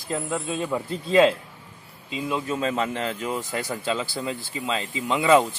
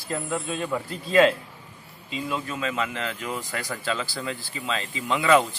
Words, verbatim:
इसके अंदर जो ये भर्ती किया है तीन लोग, जो मैं मान जो सह संचालक से मैं जिसकी माहिती मांग रहा हूँ